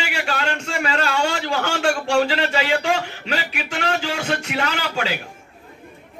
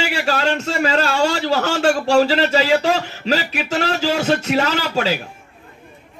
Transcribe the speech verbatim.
के कारण से मेरा आवाज वहां तक पहुंचना चाहिए, तो मैं कितना जोर से चिल्लाना पड़ेगा।